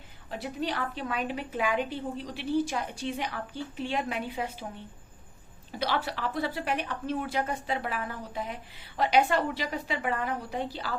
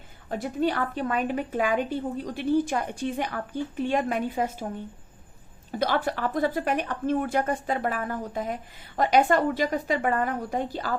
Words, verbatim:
और जितनी आपके माइंड में क्लैरिटी होगी उतनी ही चीजें आपकी क्लियर मैनिफेस्ट होंगी। तो आप आपको सबसे पहले अपनी ऊर्जा का स्तर बढ़ाना होता है, और ऐसा ऊर्जा का स्तर बढ़ाना होता है कि आप